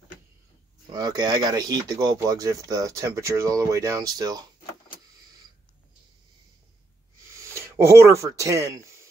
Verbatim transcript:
Okay, I gotta heat the glow plugs if the temperature is all the way down still. We'll hold her for ten.